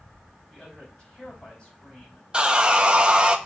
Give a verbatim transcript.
We uttered a terrified scream.